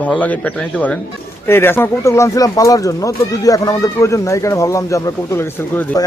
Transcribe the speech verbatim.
ভালো লাগে পেটটা নিতে পারেন। এই রেশমা কবুতরগুলো আনছিলাম পালার জন্য, তো যদিও এখন আমাদের প্রয়োজন নাই, কারণে ভাবলাম যে আমরা কবুতরগুলোকে সেল করে দিই।